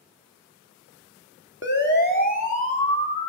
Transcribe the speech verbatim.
(no speech)